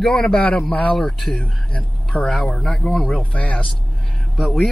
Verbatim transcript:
going about a mile or two per hour, not going real fast, but we